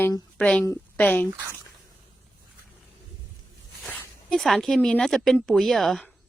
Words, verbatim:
แปลงแปลงแปลงนี่สารเคมีนะจะเป็นปุ๋ยเหรอ